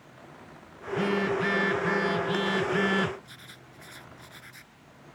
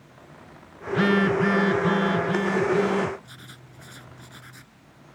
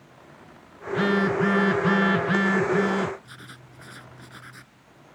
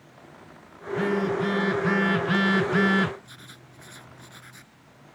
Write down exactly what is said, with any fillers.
(no speech)